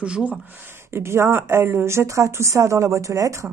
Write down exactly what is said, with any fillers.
jours, eh bien, elle jettera tout ça dans la boîte aux lettres.